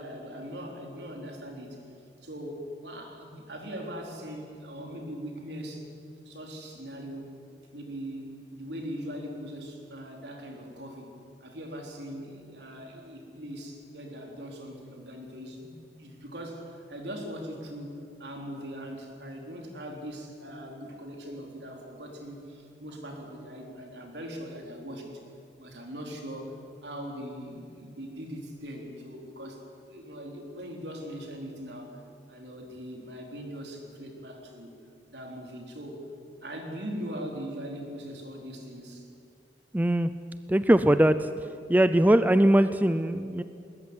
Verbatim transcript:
I may not I may not understand it. So wha- have you ever seen or maybe witnessed such scenario? Maybe the way they usually process uh, that kind of coffee. Have you ever seen uh, a place where they have done something of that nature? It's, it's because I just watched it through a movie and I don't have this uh, good connection of it. I've forgotten most part of it. I, and I'm very sure that I watched it, but I'm not sure how they they did it then. So because you know when you just mention it now, I know the my brain just reflect back to that movie. So I do you know how they usually process all these things? Mm, thank you for that. Yeah, the whole animal thing